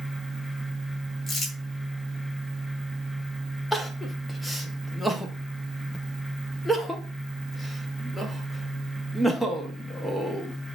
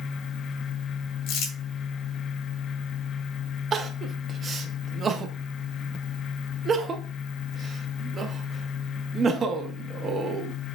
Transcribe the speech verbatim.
No. No. No. No. No.